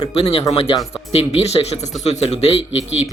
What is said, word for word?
припинення громадянства. Тим більше, якщо це стосується людей, які